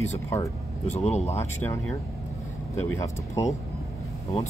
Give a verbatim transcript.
these apart. There's a little latch down here that we have to pull, and once